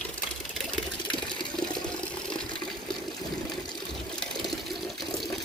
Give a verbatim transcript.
(no speech)